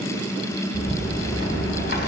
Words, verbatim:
(no speech)